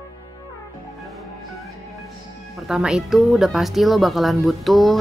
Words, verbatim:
Pertama itu udah pasti lo bakalan butuh